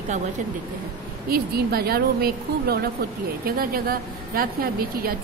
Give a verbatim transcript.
का वचन देते हैं। इस दिन बाजारों में खूब रौनक होती है। जगह जगह राखियां बेची जाती